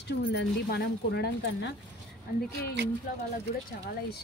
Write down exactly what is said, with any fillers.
ఇష్టం ఉందండి మనం కొనడం కన్నా. అందుకే ఇంట్లో వాళ్ళకి కూడా చాలా ఇష్టం.